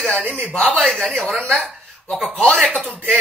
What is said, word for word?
కానీ మీ బాబాయ్ కానీ ఎవరన్నా ఒక కారు ఎక్కుతుంటే